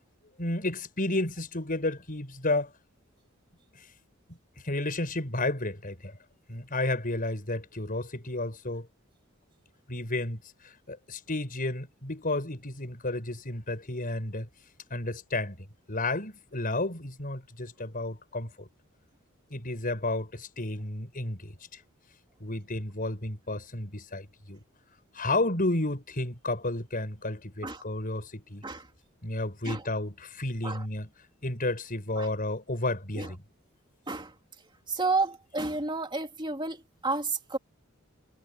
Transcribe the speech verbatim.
Mm, experiences together keeps the relationship vibrant, I think. Mm, I have realized that curiosity also prevents uh, stagian because it is encourages empathy and uh, understanding. Life love is not just about comfort, it is about staying engaged with the involving person beside you. How do you think couple can cultivate curiosity, yeah, without feeling uh, intrusive or uh, overbearing? So, uh, you know, if you will ask